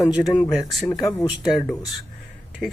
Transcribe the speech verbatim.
Conjuring vaccine का booster dose. ठीक